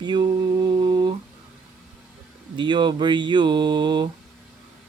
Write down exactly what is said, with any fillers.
U, D over U,